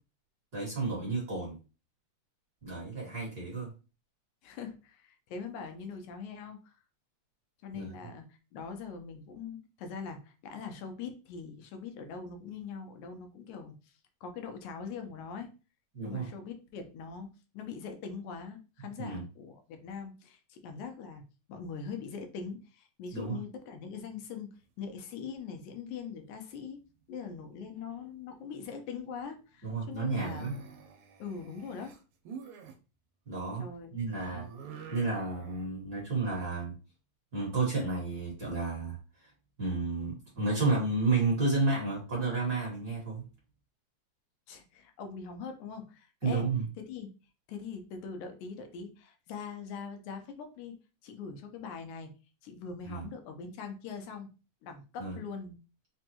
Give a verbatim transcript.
Đấy, xong nổi như cồn. Đấy lại hay thế cơ. Thế mới bảo là như nồi cháo heo. Cho nên Đấy. là đó giờ mình cũng thật ra là đã là showbiz thì showbiz ở đâu nó cũng như nhau, ở đâu nó cũng kiểu có cái độ cháo riêng của nó ấy. Nhưng Đúng mà không? showbiz Việt nó nó bị dễ tính quá, khán Ừ. giả của Việt Nam chị cảm giác là mọi người hơi bị dễ tính. Ví dụ Đúng như không? tất cả những cái danh xưng nghệ sĩ này, diễn viên rồi ca sĩ bây giờ nổi lên nó nó cũng bị dễ tính quá. Đúng Cho không, nó nên nhảm là lắm. ừ đúng rồi đó. Đó Trời. nên là nên là nói chung là ừ, câu chuyện này kiểu là ừ, nói chung là mình cư dân mạng mà có drama mình nghe thôi. Ông đi hóng hớt đúng không? Ê, Đúng. thế thì thế thì từ từ đợi tí đợi tí, ra ra ra Facebook đi, chị gửi cho cái bài này, chị vừa mới hóng Ừ. được ở bên trang kia xong, đẳng cấp Ờ, luôn.